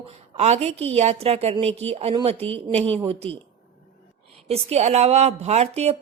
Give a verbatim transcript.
आगे की यात्रा करने की अनुमति नहीं होती। इसके अलावा भारतीय